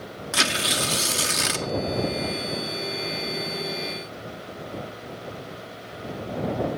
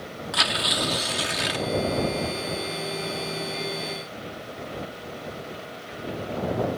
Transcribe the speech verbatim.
(no speech)